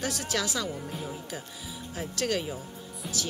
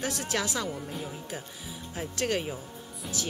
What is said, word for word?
但是加上我们有一个，呃，这个有结